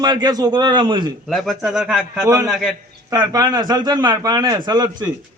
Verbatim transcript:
માર કે છોકરો રમે છે લાય પચાસ હજાર ખા ખાતમ નાખે તાર પાણે અસલ છે ને માર પાણે અસલ જ છે